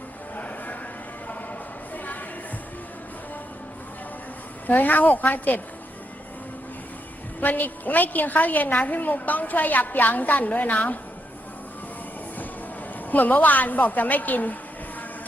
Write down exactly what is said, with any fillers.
เฮ้ยห้าหกห้าเจ็ดวันนี้ไม่กินข้าวเย็นนะพี่มุกต้องช่วยยับยั้งกันด้วยนะเหมือนเมื่อวานบอกจะไม่กิน